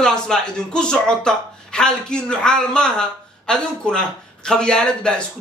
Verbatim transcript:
خلاص بقى إذن كل صعوطة حال كينو حال ماها أذنكنا خبيالات بقى